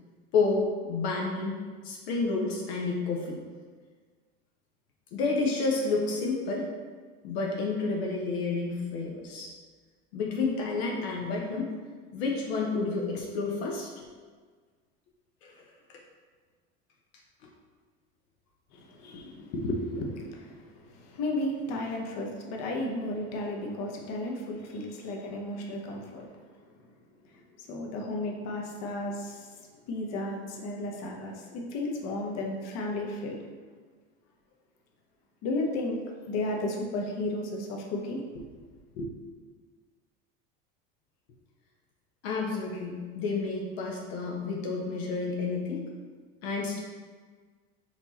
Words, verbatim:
pork, banh mi, spring rolls, and the coffee. Their dishes look simple but incredibly layered in flavors. Between Thailand and Vietnam, which one would you explore first? Maybe Thailand first, but I ignore Italy because Italian food feels like an emotional comfort. So the homemade pastas, pizzas, and lasagnas, it feels warm and family filled. Do you think they are the superheroes of cooking? Absolutely. They make pasta without measuring anything and